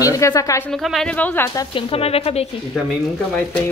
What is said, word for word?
E com essa caixa nunca mais ele vai usar, tá? Porque nunca é. mais vai caber aqui. E também nunca mais tem